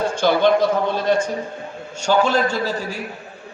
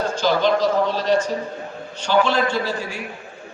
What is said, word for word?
চলবার কথা বলে গেছেন, সকলের জন্য তিনি